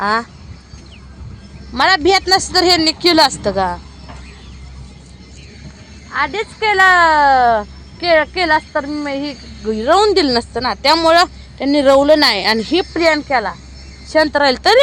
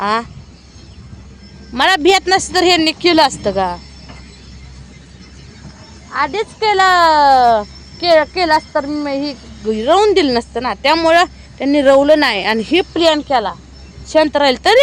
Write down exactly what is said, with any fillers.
आ मला भेट नसतं तर ह्यांनी केलं असतं का? आधीच केलं के केलं असतं तर मी ही रवून दिलं नसतं ना. त्यामुळं त्यांनी रवलं नाही आणि ही प्लॅन केला शांत राहील तरी